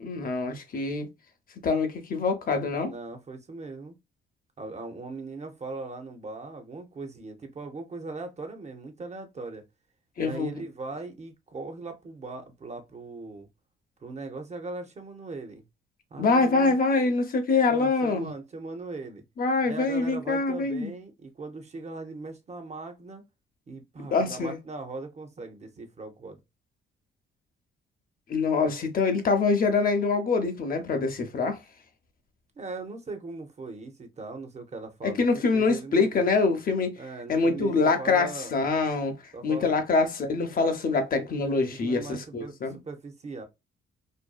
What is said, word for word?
Não, acho que você tá meio que equivocado, não? Não, foi isso mesmo. A- a- Uma menina fala lá no bar alguma coisinha, tipo alguma coisa aleatória mesmo, muito aleatória. E Eu aí vou. ele vai e corre lá pro bar, lá pro, pro negócio e a galera chamando ele. Vai, vai, Alô, vai, não sei o que, chama- Alan. chamando, chamando ele. Vai, Aí a vem, galera vem vai cá, vem. também e quando chega lá ele mexe na máquina e pá, quando a Assim. máquina roda consegue decifrar o código. Nossa, então ele tava gerando ainda um algoritmo, né, pra decifrar. É, eu não sei como foi isso e tal, não sei o que ela É que no falou, filme não porque ele não. explica, né? O filme É, no é filme muito ele só fala. lacração, Só muita fala. lacração. Ele não fala sobre a O filme tecnologia, é mais essas super, coisas, sabe? superficial.